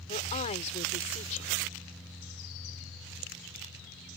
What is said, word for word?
Her eyes were beseeching.